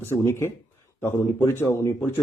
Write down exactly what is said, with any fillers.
উনি কে তখন উনি পরিচয় উনি পরিচয়